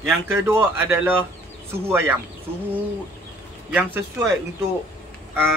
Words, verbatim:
Yang kedua adalah suhu ayam. Suhu yang sesuai untuk uh,